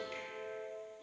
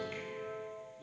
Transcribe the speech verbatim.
(no speech)